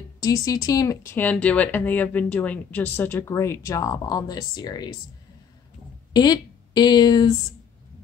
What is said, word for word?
D C team can do it, and they have been doing just such a great job on this series. It is